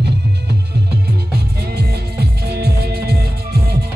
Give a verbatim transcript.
(no speech)